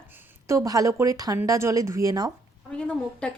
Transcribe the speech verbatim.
তো ভালো করে ঠান্ডা জলে ধুয়ে নাও। আমি কিন্তু মুখটাকে